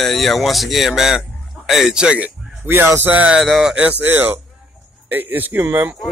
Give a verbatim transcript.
And yeah, once again, man. Hey, check it. We outside uh, S L. Hey, excuse me, man.